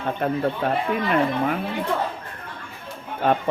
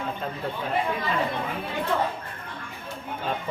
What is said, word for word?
Akan tetapi memang apa